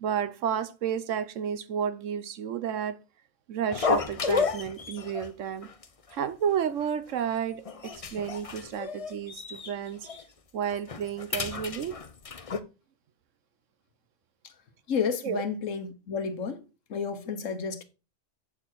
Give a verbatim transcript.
but fast paced action is what gives you that rush of excitement in real time. Have you ever tried explaining to strategies to friends while playing casually? Yes, when playing volleyball, I often suggest